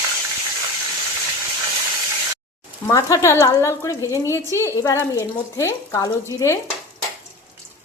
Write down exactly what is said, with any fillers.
মাথাটা লাল লাল করে ভেজে নিয়েছি। এবার আমি এর মধ্যে কালো জিরে,